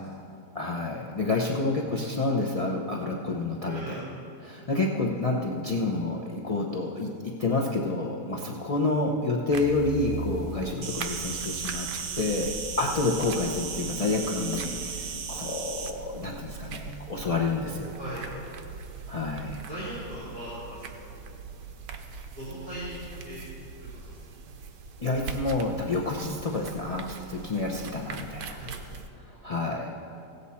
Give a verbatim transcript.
はい、で外食も結構してしまうんです。あの脂っこいもの食べて結構なんていうジムも行こうとい言ってますけど、まあ、そこの予定よりこう外食とかを優先してしまって後で後悔するっていうか罪悪感にこうなんていうんですかね襲われるんですよ。はい。いやいつも多分翌日とかですね、あーちょっと昨日やりすぎたなみたいな。はい。